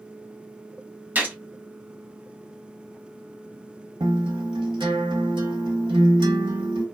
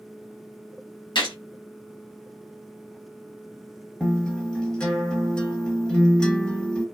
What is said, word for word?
(no speech)